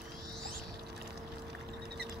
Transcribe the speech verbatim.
(no speech)